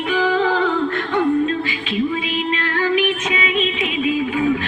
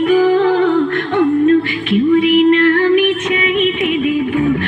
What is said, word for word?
অন্য কেউ রে না আমি চাইতে দেব।